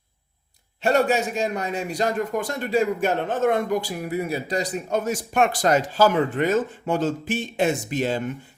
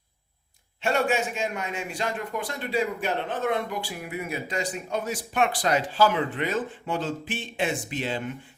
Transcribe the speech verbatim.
Hello guys again, my name is Andrew of course, and today we've got another unboxing, reviewing and testing of this Parkside hammer drill model P S B M